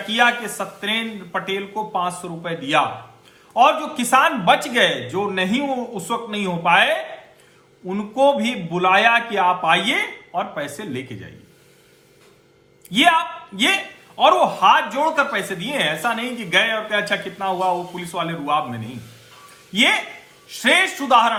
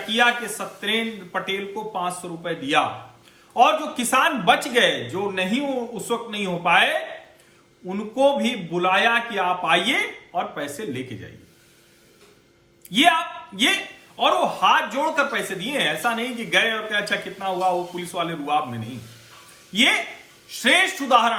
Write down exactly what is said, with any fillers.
किया कि सत्येंद्र पटेल को पांच सौ रुपए दिया, और जो किसान बच गए, जो नहीं उस वक्त नहीं हो पाए, उनको भी बुलाया कि आप आइए और पैसे लेके जाइए। ये आप ये और वो हाथ जोड़कर पैसे दिए हैं, ऐसा नहीं कि गए और क्या अच्छा कितना हुआ, वो पुलिस वाले रुआब में नहीं। ये श्रेष्ठ उदाहरण